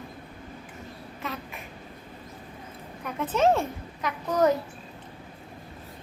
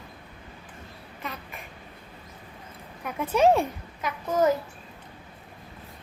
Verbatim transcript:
কাক কাক আছে? কাক কই?